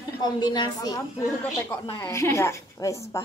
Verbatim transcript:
kombinasi. Kok tekok nah. Enggak, wes